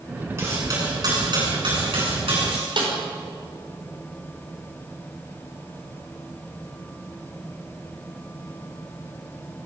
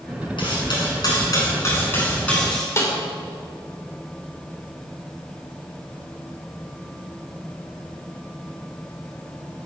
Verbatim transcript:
(no speech)